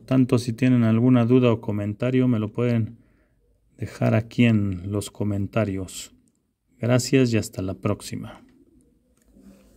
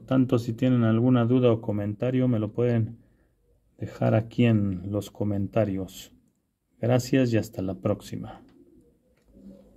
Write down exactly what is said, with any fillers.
tanto, si tienen alguna duda o comentario, me lo pueden dejar aquí en los comentarios. Gracias y hasta la próxima.